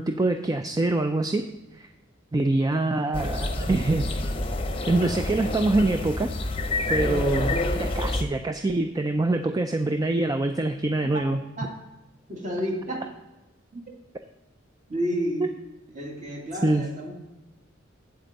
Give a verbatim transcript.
tipo de quehacer o algo así, diría, no sé que no estamos en época, pero ya casi, ya casi tenemos la época de sembrina ahí a la vuelta de la esquina de nuevo. Sí, es que claro, sí.